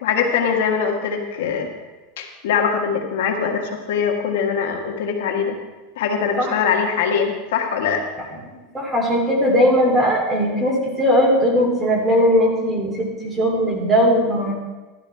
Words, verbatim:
وحاجات تانية زي ما انا قلت لك ليها علاقه بالاجتماعات واداة الشخصيه وكل اللي انا قلت لك عليه ده. دي حاجات انا بشتغل صح عليها حاليا، صح ولا لا؟ صح عشان كده دايما بقى آه، في ناس كتير قوي بتقول انت ندمانه ان انت سبتي شغلك ده و-